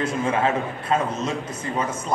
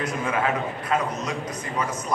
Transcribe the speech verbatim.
that I had to kind of look to see what a slide